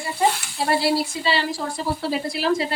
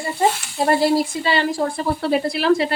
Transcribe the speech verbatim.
ঠিক আছে, এবার যে মিক্সিটায় আমি সরষে পোস্ত বেটেছিলাম সেটা